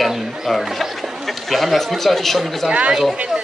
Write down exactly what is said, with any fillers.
Dann, ähm, wir haben ja frühzeitig schon gesagt, also